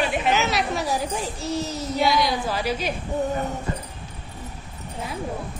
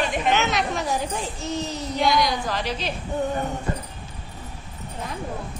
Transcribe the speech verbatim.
नाकमा झरेको झर्यो कि राम्रो